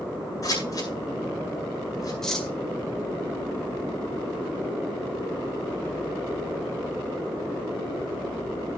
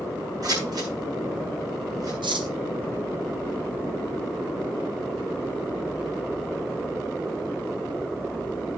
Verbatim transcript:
(no speech)